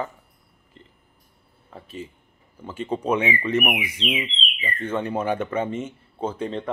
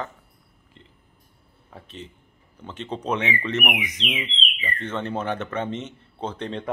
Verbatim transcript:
Aqui. Aqui. Estamos aqui com o polêmico limãozinho. Já fiz uma limonada pra mim. Cortei metade.